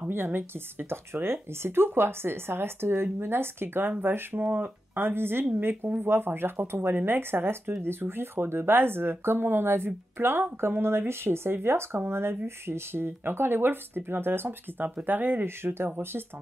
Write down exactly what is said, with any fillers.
ah oui, un mec qui se fait torturer, et c'est tout quoi, ça reste une menace qui est quand même vachement invisible, mais qu'on voit, enfin je veux dire, quand on voit les mecs, ça reste des sous-fifres de base, comme on en a vu plein, comme on en a vu chez Saviors, comme on en a vu chez... chez... Et encore les Wolves, c'était plus intéressant, parce qu'ils étaient un peu tarés, les chuchoteurs aussi, c'était un